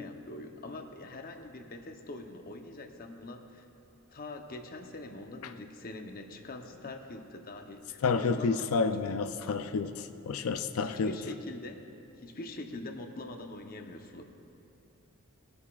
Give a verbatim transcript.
bir oyun. Ama herhangi bir Bethesda oyununu oynayacaksan buna ta geçen sene mi ondan önceki sene mi ne çıkan Starfield'da dahil Starfield'ı hiç sayma ya. Starfield. Boşver hiçbir Starfield. şekilde hiçbir şekilde modlamadan oynayamıyorsun.